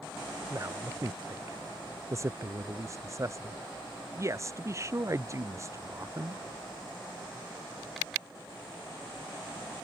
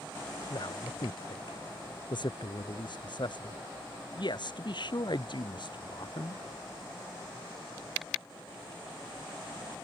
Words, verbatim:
Now, let me think, as if there were the least necessity. Yes, to be sure I do, Mister Boffin.